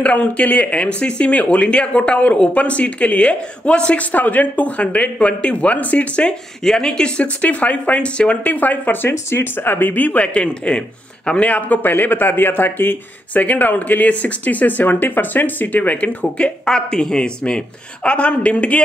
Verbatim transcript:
Round के लिए MCC में ऑल इंडिया कोटा और ओपन सीट के लिए वो six thousand two hundred twenty one seats है, यानी कि sixty five point seven five percent seats अभी भी वैकेंट है। हमने आपको पहले बता दिया था कि सेकेंड राउंड के लिए सिक्सटी से सेवेंटी परसेंट सीटें वैकेंट होके आती हैं इसमें। अब हम डिम्ड